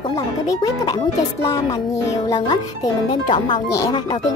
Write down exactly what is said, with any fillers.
cũng là một cái bí quyết các bạn muốn chơi slam mà nhiều lần á thì mình nên trộn màu nhẹ ha. Đầu tiên